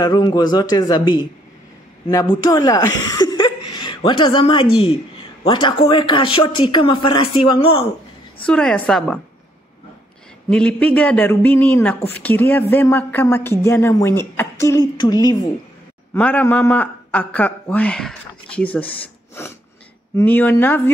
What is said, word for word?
rungo zote za B na Butola. Watazamaji watakoweka shoti kama farasi wa Ngong. Sura ya saba. Nilipiga darubini na kufikiria vema kama kijana mwenye akili tulivu. Mara mama aka... Jesus. Nionavyo